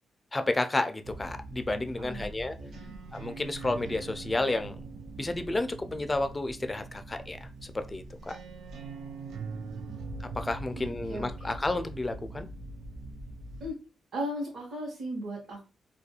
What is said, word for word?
HP Kakak gitu, Kak, dibanding dengan hanya, eee, mungkin scroll media sosial yang bisa dibilang cukup menyita waktu istirahat Kakak ya, seperti itu, Kak. Apakah mungkin Oke masuk oke. akal untuk dilakukan? Mmm, eee, masuk akal sih buat ak